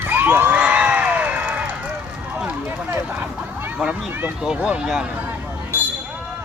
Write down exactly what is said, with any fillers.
เดือดยิ่งเหลือมันไม่ตามมันน้ำยิ่งตรงตัวโคตรงยานเนี่ย